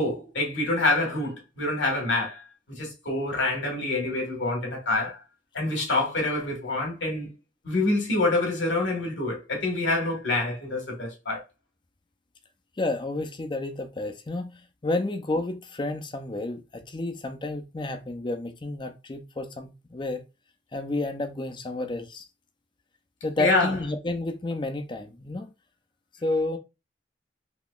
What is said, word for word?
Oh, like we don't have a route, we don't have a map. We just go randomly anywhere we want in a car, and we stop wherever we want, and we will see whatever is around and we'll do it. I think we have no plan. I think that's the best part. Yeah, obviously that is the best. You know, when we go with friends somewhere, actually sometimes it may happen we are making a trip for somewhere and we end up going somewhere else. So that thing Yeah, happened with me many times, you know. So